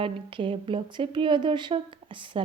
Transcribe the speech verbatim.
কে ব্লগসের প্রিয় দর্শক, আসসালাম।